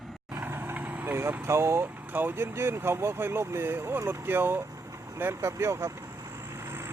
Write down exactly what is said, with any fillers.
นี่ครับเขาเขายื่นๆเขาบ่ค่อยล่มนี่โอ้รถเกี่ยวแล่นแป๊บเดียวครับ